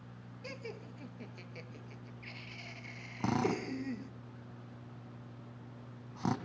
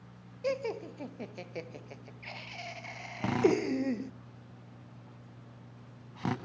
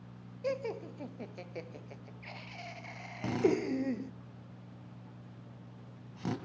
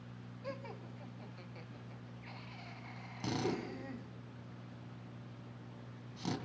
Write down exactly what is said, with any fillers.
(no speech)